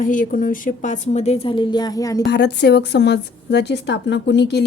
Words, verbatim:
ही एकोणीसशे पाच मध्ये झालेली आहे आणि भारत सेवक समाजाची स्थापना कोणी केली